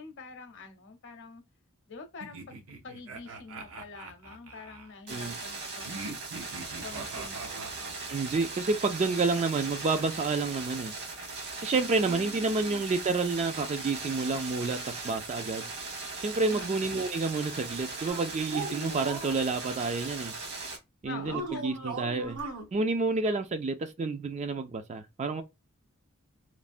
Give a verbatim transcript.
Parang ano, parang, di ba parang pagkagigising mo pa lamang, parang nahihirapan ka bang gumising? Hindi, kasi pag dun ka lang naman, magbabasa ka lang naman eh. Eh, syempre naman, hindi naman yung literal na kakagising mo lang, mula, tas basa agad. Syempre, magguni-nguni ka muna saglit. Di ba pag gigising mo, parang tulala pa tayo niyan eh. Yun din, nagpagising tayo eh. Muni-muni ka lang saglit, tas dun, dun ka na magbasa. Parang